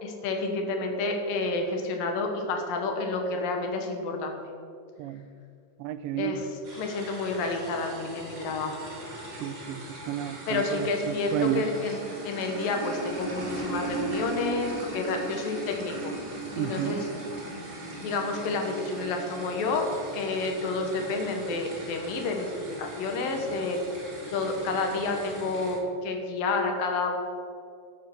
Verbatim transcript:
esté eficientemente, eh, gestionado y gastado en lo que realmente es importante. Claro. Ay, qué bien. Es me siento muy realizada en mi en mi trabajo. Sí, sí, sí, suena Pero suena sí que como es un cierto que sueño. en en el día, pues, tengo muchísimas reuniones, porque ta yo soy técnico. Ujú. Entonces, digamos que las decisiones las tomo yo, eh, todos dependen de de mí, de mis indicaciones, eh, todo cada día tengo que guiar a cada